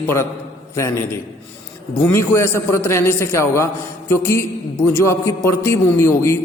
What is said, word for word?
परत रहने दें। भूमि को ऐसे परत रहने से क्या होगा, क्योंकि जो आपकी परती भूमि होगी